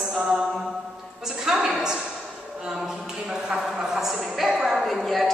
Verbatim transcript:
um, was a communist. Um, he came from a Hasidic background, and yet